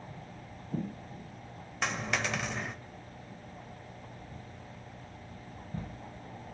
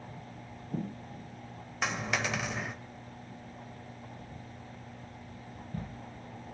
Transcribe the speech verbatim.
(no speech)